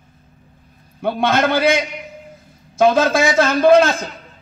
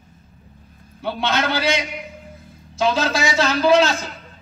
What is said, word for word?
मग महाडमध्ये चौदार तळ्याचं आंदोलन असं